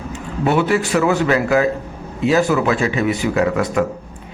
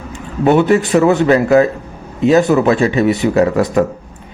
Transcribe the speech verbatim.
बहुतेक सर्वच बँका या स्वरूपाच्या ठेवी स्वीकारत असतात.